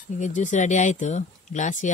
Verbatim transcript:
ಈಗ juice ready ಆಯಿತು. Glass